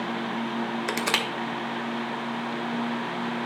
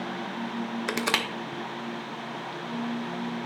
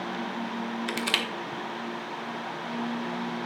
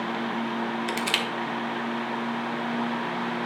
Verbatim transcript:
(no speech)